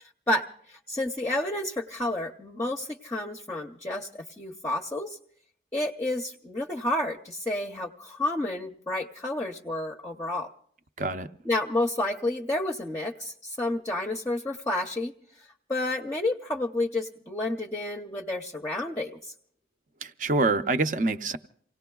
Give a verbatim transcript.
But since the evidence for color mostly comes from just a few fossils, it is really hard to say how common bright colors were overall. Got it. Now, most likely there was a mix. Some dinosaurs were flashy, but many probably just blended in with their surroundings. Sure, I guess that makes sense.